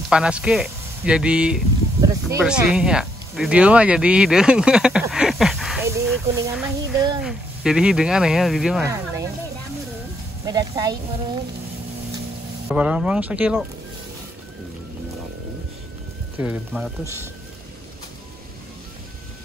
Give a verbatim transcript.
panas ke jadi bersih, bersih ya. Di dia mah jadi hidung. Jadi kuningan mah hidung. Jadi hidung aneh ya di dia mah. Beda cai meureun. Berapa mang sekilo? lima ratus.